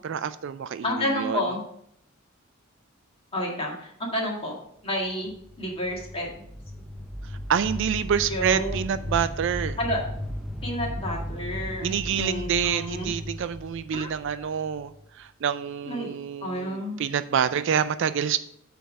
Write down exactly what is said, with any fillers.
Pero after mo Ang kainin tanong ko 'yon? Oh, wait lang. Ang tanong ko, may liver spreads Ah, hindi liver spread, yung peanut butter. ano, peanut butter Ginigiling yung din, um hindi din kami bumibili ng ano, ng Ay, ah. peanut butter kaya matagal